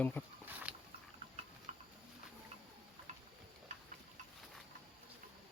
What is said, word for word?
ครับ